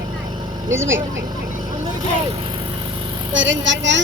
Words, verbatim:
నిజమే. సరే ఇందాక